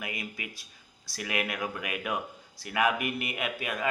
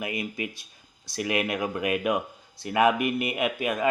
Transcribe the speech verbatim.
na-impeach si Leni Robredo. Sinabi ni F B I